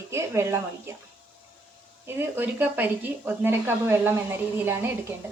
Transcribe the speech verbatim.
വെള്ളം ഒഴിക്കാം. ഇത് ഒരു കപ്പ് അരിക്ക് ഒന്നര കപ്പ് വെള്ളം എന്ന രീതിയിലാണ് എടുക്കേണ്ടത്.